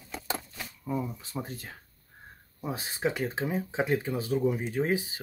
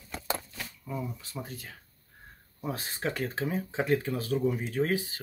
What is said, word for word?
О, посмотрите. У нас с котлетками. Котлетки у нас в другом видео есть.